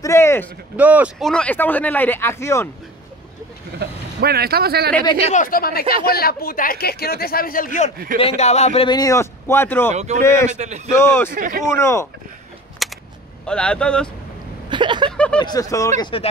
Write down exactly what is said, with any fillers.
tres, dos, uno, estamos en el aire, acción. Bueno, estamos en la Repetimos, noticia. Toma, me cago en la puta, es que, es que no te sabes el guión. Venga, va, prevenidos, cuatro, tres, dos, uno. Hola a todos. Eso es todo lo que se te ha